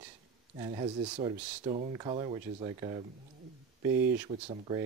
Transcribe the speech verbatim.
and it has this sort of stone color, which is like a beige with some gray.